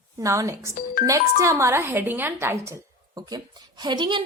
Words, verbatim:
Now next, next है हमारा heading and title. Okay, heading and